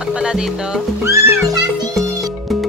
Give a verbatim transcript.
pala dito.